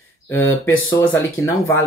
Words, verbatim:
uh, pessoas ali que não valem